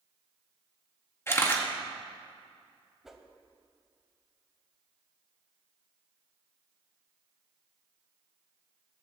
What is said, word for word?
(no speech)